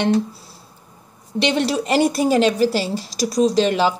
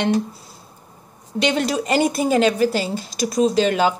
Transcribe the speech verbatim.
and they will do anything and everything to prove their love